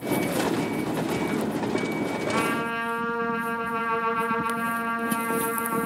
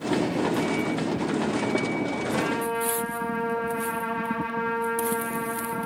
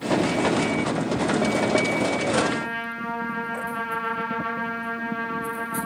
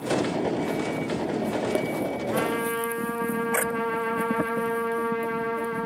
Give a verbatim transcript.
(no speech)